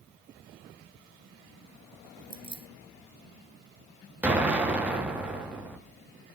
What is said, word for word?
(no speech)